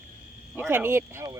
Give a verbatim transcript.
You can eat.